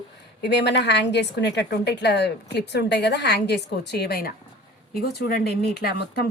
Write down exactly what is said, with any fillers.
ఇవేమైనా hang చేసుకునేటట్టు ఉంటే ఇట్లా clips ఉంటాయి కదా, హ్యాంగ్ చేసుకోవచ్చు ఏవైనా. ఇగో చూడండి ఎన్ని ఇట్లా మొత్తం